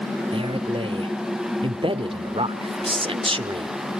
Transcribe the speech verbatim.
There it lay, embedded in rock for centuries.